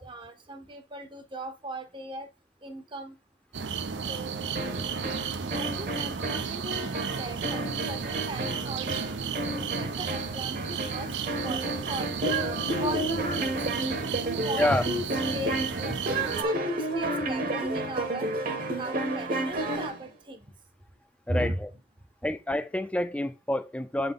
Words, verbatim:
uh, some people do job for their income. So I think employment is necessary, but certain times also we think that the employment is much important for all the things for Yeah. to stay uh, to stay stable in our our passion and our things. Right, right. I, I think like impo- employment